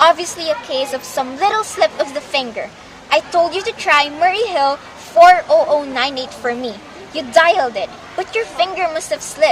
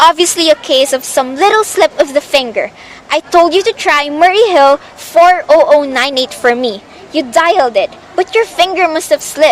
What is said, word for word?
obviously a case of some little slip of the finger. I told you to try Murray Hill four oh oh nine eight for me. You dialed it, but your finger must have slipped.